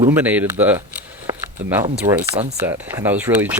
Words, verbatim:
illuminated the the mountains were at sunset, and I was really jealous.